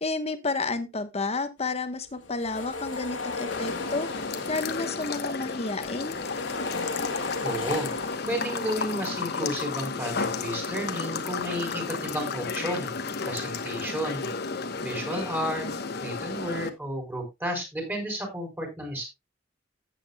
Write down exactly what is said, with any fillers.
Eh, may paraan pa ba para mas mapalawak ang ganitong epekto, lalo na sa mga mahiyain? Oo, pwedeng gawing mas inclusive ang project-based learning kung may iba't ibang option, presentation, visual art, written work, o group task, depende sa comfort ng isa.